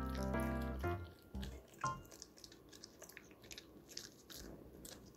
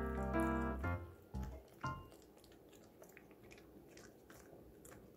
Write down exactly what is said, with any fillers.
(no speech)